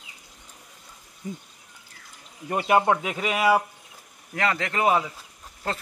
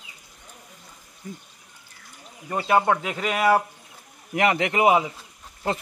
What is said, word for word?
जो चापड़ देख रहे हैं आप, यहाँ देख लो हालत।